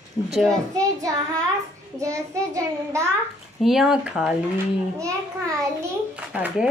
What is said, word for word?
जैसे जहाज, जैसे झंडा, यहाँ खाली, यहाँ खाली, आगे